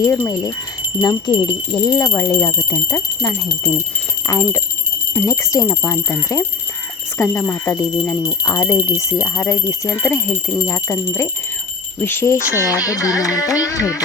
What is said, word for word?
ದೇವ್ರ ಮೇಲೆ ನಂಬಿಕೆ ಇಡಿ, ಎಲ್ಲ ಒಳ್ಳೆಯದಾಗುತ್ತೆ ಅಂತ ನಾನು ಹೇಳ್ತೀನಿ. ಆ್ಯಂಡ್ ನೆಕ್ಸ್ಟ್ ಏನಪ್ಪ ಅಂತಂದರೆ ಸ್ಕಂದ ಮಾತಾ ದೇವಿನ ನೀವು ಆರೈದಿಸಿ ಆರೈದಿಸಿ ಅಂತಲೇ ಹೇಳ್ತೀನಿ. ಯಾಕಂದರೆ ವಿಶೇಷವಾದ ದಿನ ಅಂತ ಹೇಳ್ಬೋದು.